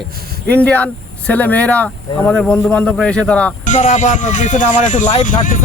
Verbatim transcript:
Indian ছেলে মেয়েরা আমাদের বন্ধু বান্ধবরা এসে তারা আপনারা আবার পিছনে আমার একটু লাইভ ঘাটতে